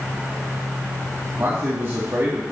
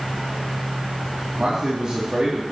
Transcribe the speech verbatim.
Martha was afraid of